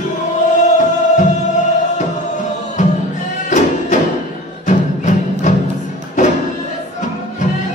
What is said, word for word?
(no speech)